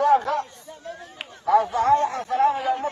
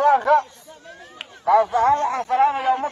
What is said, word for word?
Kalau saya, kalau saya,